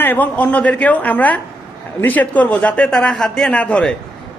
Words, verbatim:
এবং অন্যদেরকেও আমরা নিষেধ করব যাতে তারা হাত দিয়ে না ধরে।